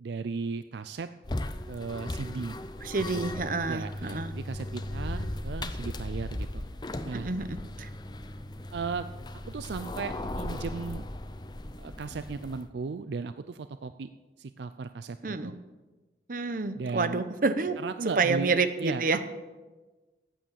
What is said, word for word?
dari kaset ke C D. C D, heeh. Ya, heeh. Dari kaset pita ke C D player gitu. Nah, uh, aku tuh sampai pinjem kasetnya temanku dan aku tuh fotokopi si cover kasetnya itu. Hmm. Hmm, Dan waduh, karena aku nggak supaya beli mirip ya, gitu ya?